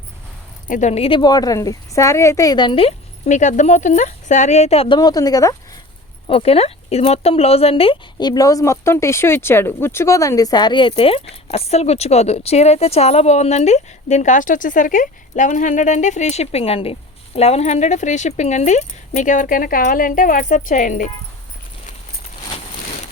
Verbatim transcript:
ఇదండి, ఇది బార్డర్ అండి. శారీ అయితే ఇదండి, మీకు అర్థమవుతుందా? శారీ అయితే అర్థమవుతుంది కదా, ఓకేనా? ఇది మొత్తం బ్లౌజ్ అండి. ఈ బ్లౌజ్ మొత్తం టిష్యూ ఇచ్చాడు, గుచ్చుకోదండి శారీ అయితే, అస్సలు గుచ్చుకోదు. చీర అయితే చాలా బాగుందండి. దీని కాస్ట్ వచ్చేసరికి లెవెన్ హండ్రెడ్ అండి, ఫ్రీ షిప్పింగ్ అండి. లెవెన్ హండ్రెడ్ ఫ్రీ షిప్పింగ్ అండి. మీకు ఎవరికైనా కావాలంటే వాట్సాప్ చేయండి.